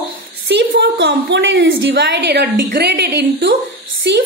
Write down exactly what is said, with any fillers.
C four component is divided or degraded into C